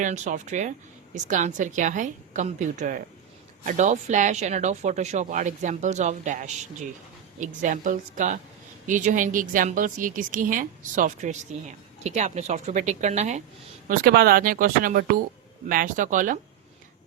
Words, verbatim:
And software, इसका answer क्या है? Computer. Adobe flash and Adobe Photoshop are examples of dash. Ji, examples का ये जो है इनकी एग्जांपल्स ये किसकी हैं? सॉफ्टवेयर्स की हैं। ठीक है, आपने सॉफ्टवेयर पे टिक करना है। उसके बाद आ जाए question number two, match the column.